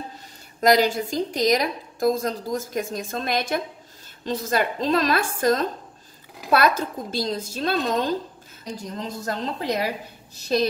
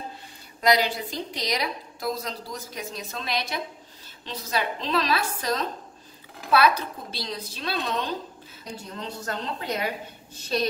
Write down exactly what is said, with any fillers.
laranjas inteiras. Tô usando duas porque as minhas são médias. Vamos usar uma maçã, quatro cubinhos de mamão. Vamos usar uma colher cheia